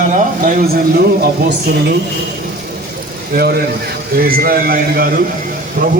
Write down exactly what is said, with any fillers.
దైవజనులు అపోస్తలులు ఎవరైనా ఇజ్రాయేల్ నాయన్ గారు ప్రభు